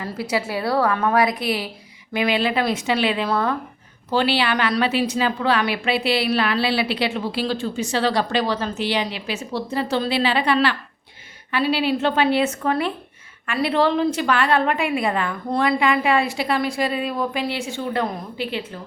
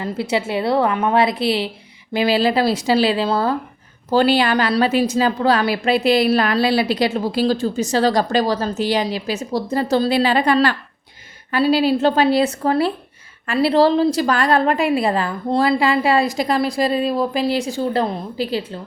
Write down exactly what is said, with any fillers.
అనిపించట్లేదు. అమ్మవారికి మేము వెళ్ళటం ఇష్టం లేదేమో. పోనీ ఆమె అనుమతించినప్పుడు ఆమె ఎప్పుడైతే ఇలా ఆన్లైన్లో టికెట్లు బుకింగ్ చూపిస్తుందో అప్పుడే పోతాం తీయ అని చెప్పేసి పొద్దున తొమ్మిదిన్నర కన్నా అని నేను ఇంట్లో పని చేసుకొని అన్ని రోజుల నుంచి బాగా అలవాటైంది కదా. ఊ అంటే అంటే ఆ ఇష్టకామేశ్వరిది ఓపెన్ చేసి చూడడము టికెట్లు.